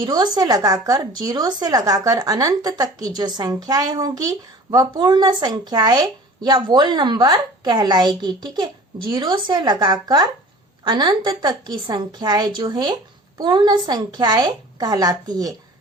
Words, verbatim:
Zero से लगाकर zero से लगाकर अनंत तक की जो संख्याएं होंगी वह पूर्ण संख्याएं या वोल नंबर कहलाएगी। ठीक है, जीरो से लगाकर अनंत तक की संख्याएं जो है पूर्ण संख्याएं कहलाती है।